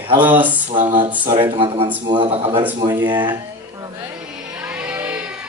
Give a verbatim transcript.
Halo, selamat sore teman-teman semua. Apa kabar semuanya?